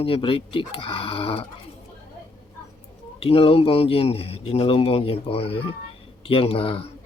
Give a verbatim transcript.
ဒီပရိတ်တိကဒီနှလုံးပေါင်းခြင်းနဲ့ဒီနှလုံးပေါင်းခြင်းပေါင်းရင်ဒီကငါ